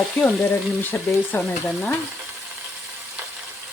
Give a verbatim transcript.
ಹಾಕಿ ಒಂದೆರಡು ನಿಮಿಷ ಬೇಯಿಸೋಣ ಇದನ್ನು.